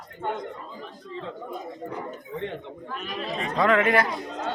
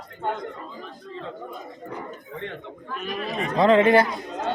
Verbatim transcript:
అవునా రెడీగా